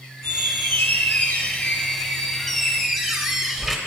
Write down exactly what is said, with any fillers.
(no speech)